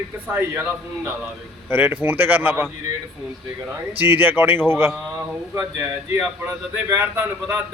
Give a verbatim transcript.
ਕਸਾਈ ਵਾਲਾ ਫੋਨ ਨਾ ਲਾਵੇ। ਰੇਟ ਫੋਨ ਤੇ ਕਰਨਾ ਆਪਾਂ? ਹਾਂਜੀ ਰੇਟ ਫੋਨ ਤੇ ਕਰਾਂਗੇ। ਚੀਜ਼ ਦੇ ਅਕੋਰਡਿੰਗ ਹੋਊਗਾ? ਹਾਂ ਹੋਊਗਾ ਜਾਇਜ਼ ਜੀ। ਆਪਣਾ ਜਦੇ ਬੈਠ ਤੁਹਾਨੂੰ ਪਤਾ